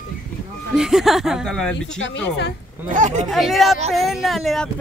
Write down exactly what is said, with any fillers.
Falta la del bichito. Le da pena, le da pena.